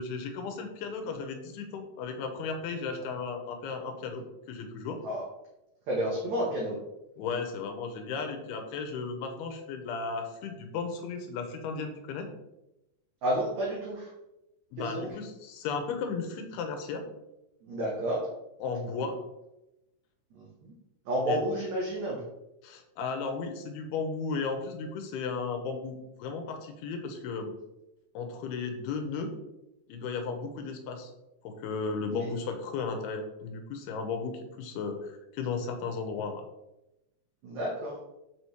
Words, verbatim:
J'ai j'ai commencé le piano quand j'avais dix-huit ans. Avec ma première paye, j'ai acheté un, un, un piano que j'ai toujours. Ah, très bel instrument, un piano. Ouais, c'est vraiment génial. Et puis après, je, maintenant, je fais de la flûte, du bansuri, c'est de la flûte indienne, tu connais? Ah non, pas du tout. Qu'est-ce Bah, du coup, donc? c'est un peu comme une flûte traversière D'accord. en bois. Mhm. En Et bambou, j'imagine? alors oui, c'est du bambou et en plus du coup c'est un bambou vraiment particulier parce que entre les deux nœuds, il doit y avoir beaucoup d'espace pour que le bambou Oui. soit creux à l'intérieur. Donc du coup c'est un bambou qui pousse euh, que dans certains endroits. Ouais. D'accord.